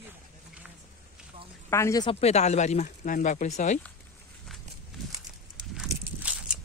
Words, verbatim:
पानी चाहिँ सबै यता आलुबारीमा लानु भएको रहेछ है।